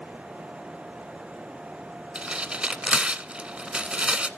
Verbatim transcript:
(no speech)